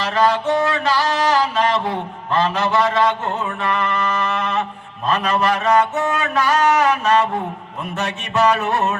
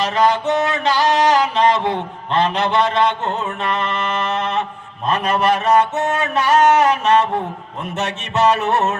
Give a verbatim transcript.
ರಘುಣ ನಾವು ಮಾನವರ ಗುಣ ಮಾನವರ ಗುಣ ನಾವು ಒಂದಾಗಿ ಬಾಳೋಣ.